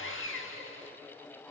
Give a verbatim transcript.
(no speech)